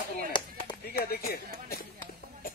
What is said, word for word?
ठीक है, देखिए